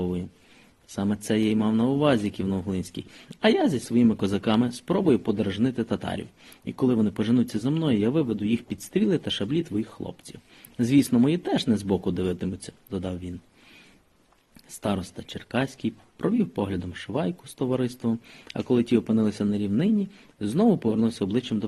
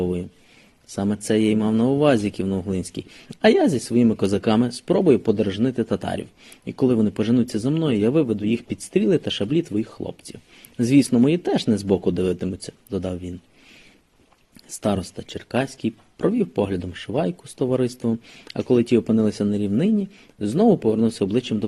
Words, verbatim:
Саме це я й мав на увазі, кивнув Глинський. А я зі своїми козаками спробую подражнити татарів. І коли вони поженуться за мною, я виведу їх під стріли та шаблі твоїх хлопців. Звісно, мої теж не збоку дивитимуться, додав він. Староста Черкаський провів поглядом Швайку з товариством, а коли ті опинилися на рівнині, знову повернувся обличчям до